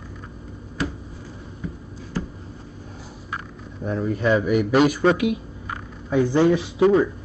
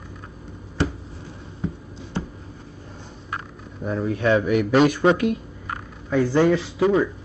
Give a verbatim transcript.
Then we have a base rookie, Isaiah Stewart.